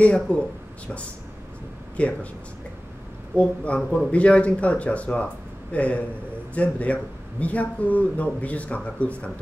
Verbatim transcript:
契約をします。契約をします。おあのこのビジュアライジングカルチャーズは、えー、全部で約にひゃくの美術館、博物館と